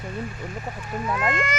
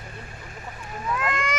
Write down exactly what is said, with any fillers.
جايين بتقول لكم حطوا لنا لايك